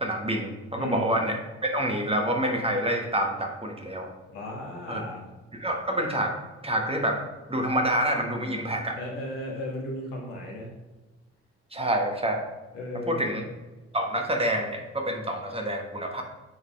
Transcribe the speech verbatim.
สนามบินเขาก็บอกว่าเนี่ยไม่ต้องหนีแล้วเพราะไม่มีใครไล่ตามจับคุณอีกแล้วอ่เออาก็ก็เป็นฉากฉากที่แบบดูธรรมดาได้มันดูมีอิมแพกอะเออเออเออมันดูมีความหมายนะใช่ใช่เอถ้าพูดถึงอสองนักแสดงเนี่ยก็เป็นสองนักแสดงคุณภาพ